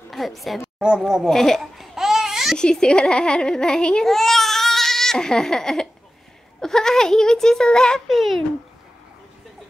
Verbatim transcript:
I hope so. Blah, blah, blah. Did you see what I had in my hand? What? You were just laughing.